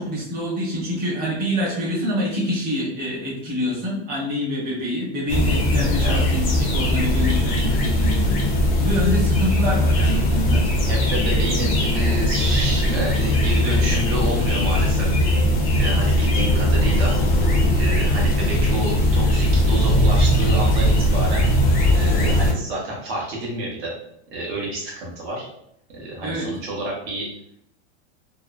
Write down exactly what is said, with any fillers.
riskli olduğu için, çünkü hani bir ilaç veriyorsun ama iki kişiyi e, etkiliyorsun. Anneyi ve bebeği. Bebeğin etkilenme şartı organizasyon. Böyle sıkıntılar var. Hem de bebeğin etkili geri dönüşümlü olmuyor maalesef. Yani bildiğim kadarıyla e, hani bebek o toksik doza ulaştığı andan itibaren e, hani zaten fark edilmiyor bir de. E, öyle bir sıkıntı var. E, hani evet. Sonuç olarak bir